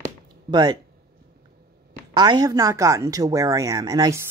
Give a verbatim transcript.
but I have not gotten to where I am, and I